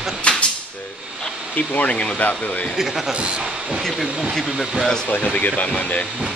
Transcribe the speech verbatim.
So keep warning him about Billy. Yeah. We'll keep him. We'll keep him abreast. Hopefully he'll be good by Monday.